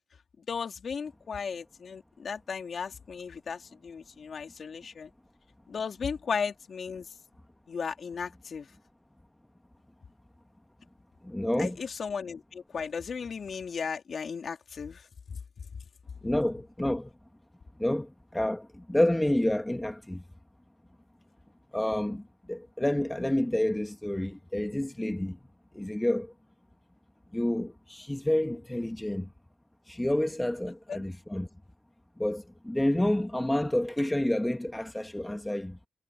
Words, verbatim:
There was being quiet, you know, that time you asked me if it has to do with, you know, isolation. Does being quiet means you are inactive? Like No, if someone is being quiet, does it really mean you're you're inactive? no, no, no. Uh, it doesn't mean you are inactive. Um, th- let me let me tell you this story. There is this lady, is a girl. You, she's very intelligent. She always sat at, at the front. But there is no amount of question you are going to ask her, she will answer you.